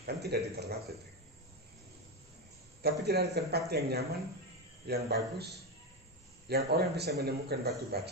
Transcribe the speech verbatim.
kan tidak diternak itu. Tapi tidak ada tempat yang nyaman, yang bagus, yang orang bisa menemukan batu bata.